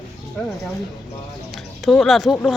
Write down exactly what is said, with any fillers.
เออเจ้าทุละทุดู